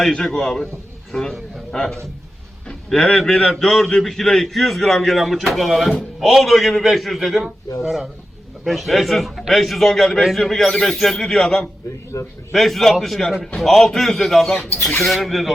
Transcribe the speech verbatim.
Yiyecek o abi. Şunu. Heh. Evet beyler dördü bir kilo iki yüz gram gelen bu çıplalara olduğu gibi beş yüz dedim. beş yüz, beş yüz on geldi, beş yüz yirmi geldi, beş yüz elli diyor adam. beş yüz altmış geldi. altı yüz dedi adam. Bitirelim dedi.